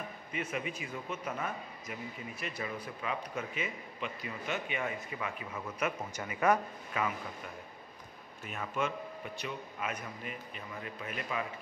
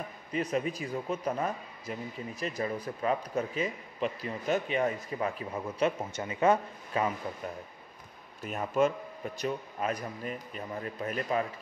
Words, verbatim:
तो ये सभी चीज़ों को तना जमीन के नीचे जड़ों से प्राप्त करके पत्तियों तक या इसके बाकी भागों तक पहुंचाने का काम करता है। तो यहाँ पर बच्चों आज हमने ये हमारे पहले पार्ट